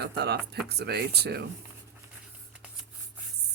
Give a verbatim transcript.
got that off Pixabay too.